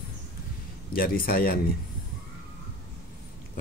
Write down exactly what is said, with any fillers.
jari saya nih.